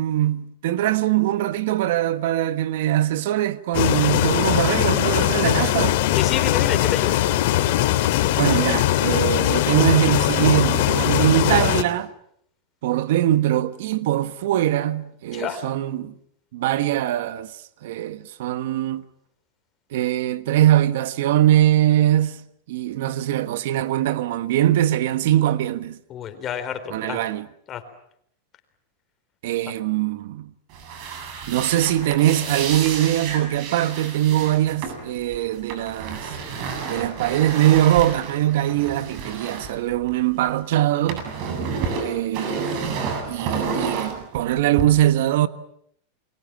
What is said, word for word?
¿Tendrás un, un ratito para, para que me asesores con, con unos arreglos que quiero hacer en la casa? Sí, sí, dime, dime, ¿qué te ayudo? Bueno, mira, eh, el tema es el siguiente. Pintarla por dentro y por fuera eh, Ya. son varias, eh, son eh, tres habitaciones y no sé si la cocina cuenta como ambiente, serían cinco ambientes Uy, ya es harto. con el Ah, baño. ah, ah. Em, no sé si tenés alguna idea, porque aparte tengo varias eh, de las, de las paredes medio rotas, medio caídas, que quería hacerle un emparchado eh, y, y ponerle algún sellador